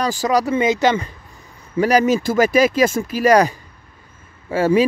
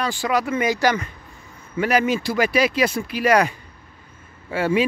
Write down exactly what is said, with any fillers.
Ben sıradım meytem. Mine min tübete kesim kile. Min